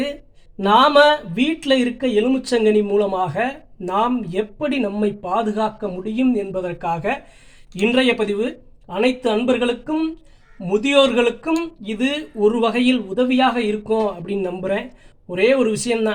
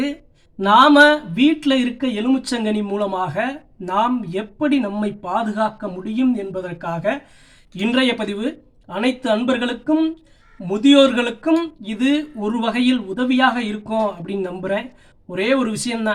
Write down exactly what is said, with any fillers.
நாம் வீட்டில் இருக்க எலுமிச்சங்கனி மூலமாக நாம் எப்படி நம்மை பாதுகாக்க முடியும் என்பதற்காக இன்றைய பதிவு. அனைத்து அன்பர்களுக்கும் முதியோர்களுக்கும் இது ஒரு வகையில் உதவியாக இருக்கும் அப்படின்னு நம்புகிறேன். ஒரே ஒரு விஷயம்தான்,